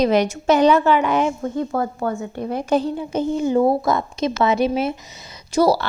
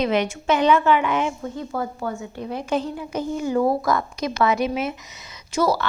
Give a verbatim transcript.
है। जो पहला कार्ड आया है वही बहुत पॉजिटिव है। कहीं ना कहीं लोग आपके बारे में जो